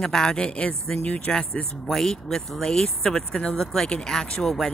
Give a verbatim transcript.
About it is the new dress is white with lace, so it's going to look like an actual wedding